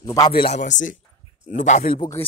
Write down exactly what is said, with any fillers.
Nous pas voulons avancer, nous pas voulons progresser.